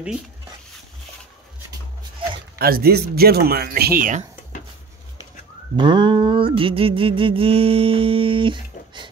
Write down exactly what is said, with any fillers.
as this gentleman here.